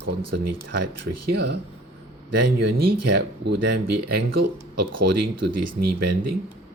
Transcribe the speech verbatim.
constantly tied through here, then your kneecap will then be angled according to this knee bending.